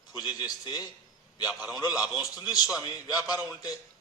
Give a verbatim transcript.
పూజ చేస్తే వ్యాపారంలో లాభం వస్తుంది స్వామి. వ్యాపారం ఉంటే